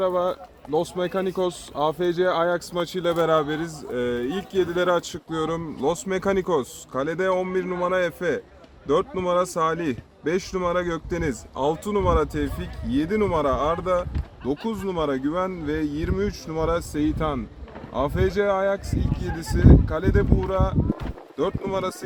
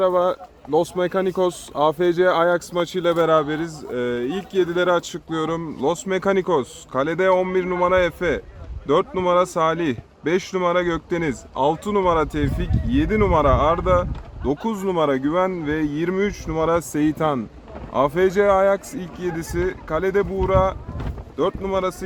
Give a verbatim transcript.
Merhaba, Los Mecanicos A F C Ajax maçı ile beraberiz. Ee, ilk yedileri açıklıyorum. Los Mecanicos, kalede on bir numara Efe, dört numara Salih, beş numara Gökdeniz, altı numara Tevfik, yedi numara Arda, dokuz numara Güven ve yirmi üç numara Seyitan. A F C Ajax ilk yedisi, kalede Buğra, dört numarası